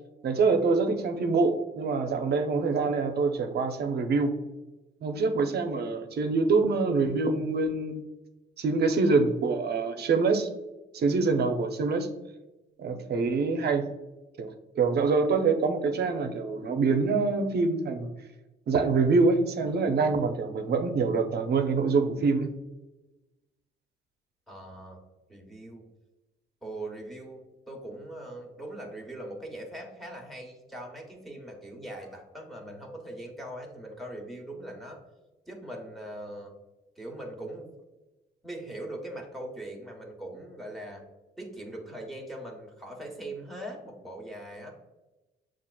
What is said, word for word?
Ngày trước thì tôi rất thích xem phim bộ, nhưng mà dạo gần đây không có thời gian nên là tôi chuyển qua xem review. Hôm trước mới xem ở trên YouTube review nguyên chín cái season của uh, Shameless, chín season đầu của Shameless. Uh, thấy hay, kiểu, kiểu dạo giờ tôi thấy có một cái trend là kiểu nó biến uh, phim thành dạng review ấy, xem rất là nhanh và kiểu mình vẫn hiểu được uh, nguyên cái nội dung của phim ấy. Ờ, review. Ồ, review tôi cũng ờ, đúng là review là một cái giải pháp khá là hay cho mấy cái phim mà kiểu dài tập á, mà mình không có thời gian coi á, thì mình coi review đúng là nó giúp mình ờ, kiểu mình cũng biết hiểu được cái mạch câu chuyện, mà mình cũng gọi là tiết kiệm được thời gian cho mình khỏi phải xem hết một bộ dài á.